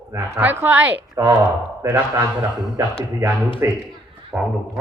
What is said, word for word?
นะครับค่อยๆก็ได้รับการสนับสนุนจากศิษยานุศิษย์ของหลวงพ่อ